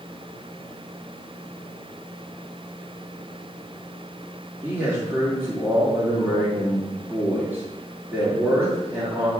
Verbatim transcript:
He has proved to all other American boys that worth and honor